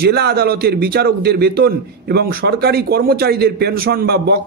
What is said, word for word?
জেলা আদালতের বিচারকদের বেতন এবং সরকারি কর্মচারীদের পেনশন বা